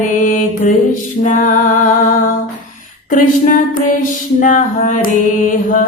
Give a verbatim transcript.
Hare Krishna, Krishna Krishna Hare Hare.